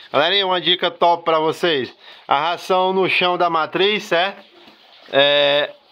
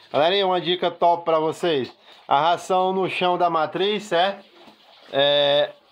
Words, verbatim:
Galera, uma dica top para vocês. A ração no chão da matriz, certo? É,